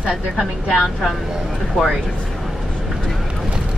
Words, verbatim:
They're coming down from the quarries.